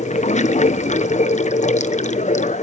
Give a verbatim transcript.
(no speech)